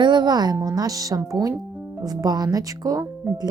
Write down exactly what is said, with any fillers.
Виливаємо наш шампунь в баночку для